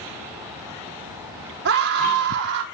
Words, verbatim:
(no speech)